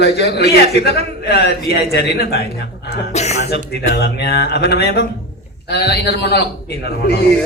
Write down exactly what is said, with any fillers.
Iya, kita kan uh, diajarinnya banyak, uh, masuk di dalamnya apa namanya bang? Uh, inner monolog. Inner monolog.